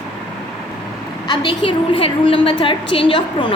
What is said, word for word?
अब देखिए रूल है, rule number third, change of pronoun.